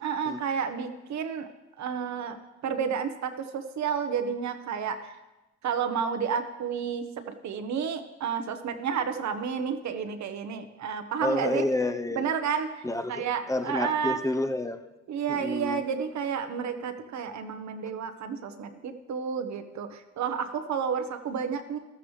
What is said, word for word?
Heeh, kayak bikin, eee, perbedaan status sosial jadinya kayak, kalau mau diakui seperti ini, eee, sosmednya harus rame nih kayak gini kayak gini, eee, paham Oh, nggak sih? iya iya. Bener kan? Nggak harus Kayak harus heeh, ngartis dulu ya? iya iya, Mhm. jadi kayak mereka tuh kayak emang mendewakan sosmed itu, gitu. Loh aku followers aku banyak nih